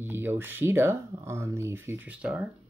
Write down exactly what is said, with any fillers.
Yoshida on the Future Star.